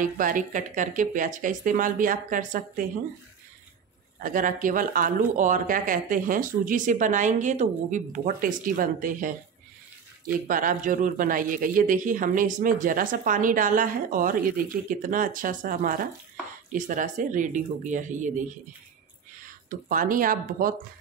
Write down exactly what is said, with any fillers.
बारीक बारीक कट करके प्याज का इस्तेमाल भी आप कर सकते हैं। अगर आप केवल आलू और क्या कहते हैं सूजी से बनाएंगे तो वो भी बहुत टेस्टी बनते हैं। एक बार आप ज़रूर बनाइएगा। ये देखिए हमने इसमें ज़रा सा पानी डाला है और ये देखिए कितना अच्छा सा हमारा इस तरह से रेडी हो गया है। ये देखिए तो पानी आप बहुत